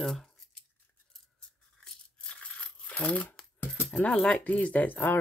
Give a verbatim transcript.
So, okay. And I like these that's already